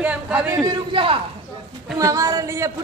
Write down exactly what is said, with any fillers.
अभी भी रुक जा, तुम हमारे लिए